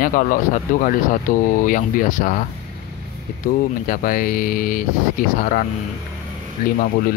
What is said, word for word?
Kalau satu kali satu yang biasa itu mencapai kisaran lima puluh